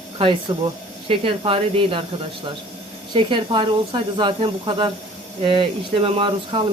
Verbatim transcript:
kayısı bu. Şekerpare değil arkadaşlar. Şekerpare olsaydı zaten bu kadar e, işleme maruz kalmıyor.